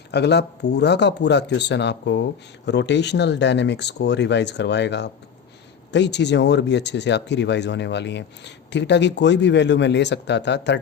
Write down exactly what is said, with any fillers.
अगला पूरा का पूरा क्वेश्चन आपको रोटेशनल डायनेमिक्स को रिवाइज करवाएगा। आप कई चीज़ें और भी अच्छे से आपकी रिवाइज होने वाली हैं। थीटा की कोई भी वैल्यू मैं ले सकता था,